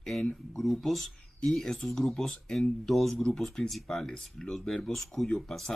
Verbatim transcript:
en grupos y estos grupos en dos grupos principales, los verbos cuyo pasado